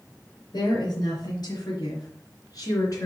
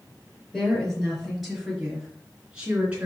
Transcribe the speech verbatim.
There is nothing to forgive. She returned